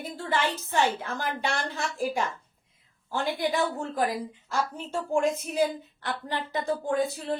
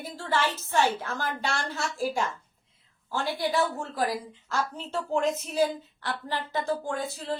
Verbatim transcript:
কিন্তু right side, আমার ডান হাত এটা। অনেকে এটাও ভুল করেন, আপনি তো পড়েছিলেন, আপনারটা তো পড়েছিল